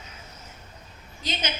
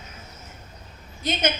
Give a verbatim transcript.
ये